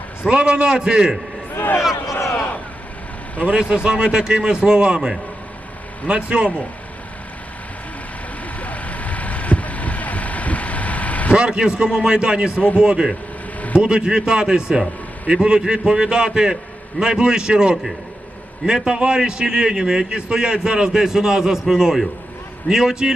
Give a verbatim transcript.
Слава нації! Товариство, саме такими словами на цьому Харківському Майдані Свободи будуть вітатися і будуть відповідати найближчі роки. Не товариші Леніни, які стоять зараз десь у нас за спиною, ні оті